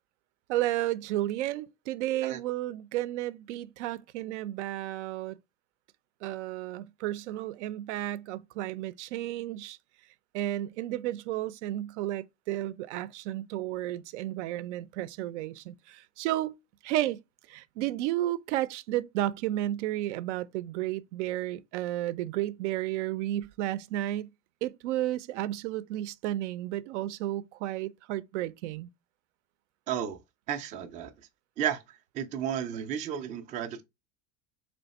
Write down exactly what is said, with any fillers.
Hello, Julian. Today Uh, we're gonna be talking about uh, personal impact of climate change and individuals and collective action towards environment preservation. So, hey, did you catch the documentary about the Great Barrier, uh, the Great Barrier Reef last night? It was absolutely stunning, but also quite heartbreaking. oh, I saw that. Yeah, it was visually incredible,